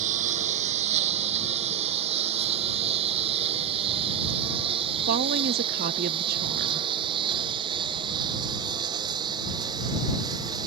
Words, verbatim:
Following is a copy of the charm.